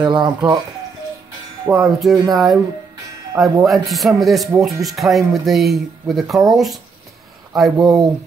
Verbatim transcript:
alarm clock. What I will do now, I will empty some of this water which came with the with the corals. I will